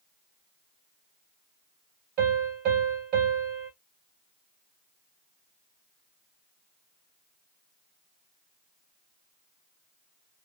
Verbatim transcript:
(no speech)